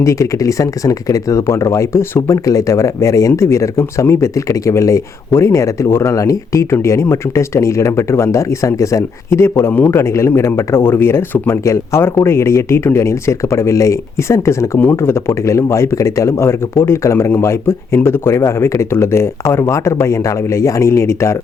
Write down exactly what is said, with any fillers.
இந்திய கிரிக்கெட்டில் இசான் கிஷனுக்கு கிடைத்தது போன்ற வாய்ப்பு சுப்மன் கில்லை தவிர வேற எந்த வீரருக்கும் சமீபத்தில் கிடைக்கவில்லை. ஒரே நேரத்தில் ஒரு நாள் அணி, டி டுவெண்டி அணி மற்றும் டெஸ்ட் அணியில் இடம்பெற்று வந்தார் இசான் கிஷன். இதே போல மூன்று அணிகளிலும் இடம்பெற்ற ஒரு வீரர் சுப்மன் கில். அவர் கூட இடையே டி டுவெண்டி அணியில் சேர்க்கப்படவில்லை. இசான் கிஷனுக்கு மூன்று வித போட்டிகளிலும் வாய்ப்பு கிடைத்தாலும் அவருக்கு போட்டியில் களமிறங்கும் வாய்ப்பு என்பது குறைவாகவே கிடைத்துள்ளது. அவர் வாட்டர் பாய் என்ற அளவிலேயே அணியில் நீடித்தார்.